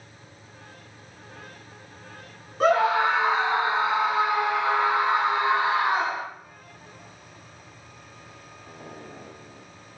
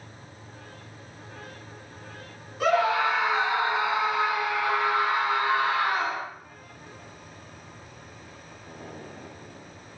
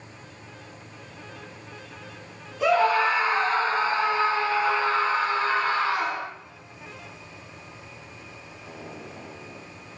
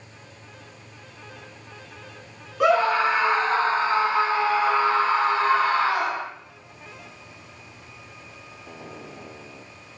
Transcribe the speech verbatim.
(no speech)